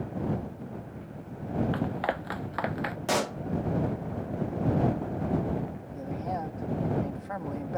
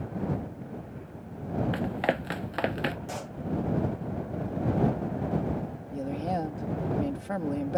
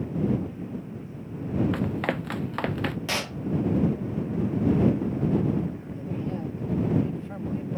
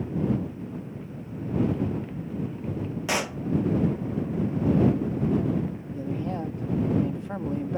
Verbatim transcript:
The other hand remained firmly in